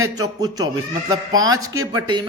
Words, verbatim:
चौकू चौबीस, मतलब पाँच के बटे में